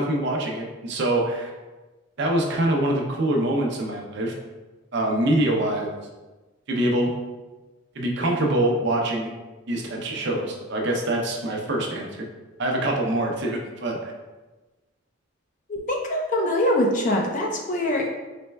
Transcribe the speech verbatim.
me watching it. And so that was kind of one of the cooler moments in my life, uh, media-wise, to be able to be comfortable watching these types of shows. So I guess that's my first answer. I have a couple more too, but I think I'm familiar with Chuck. That's where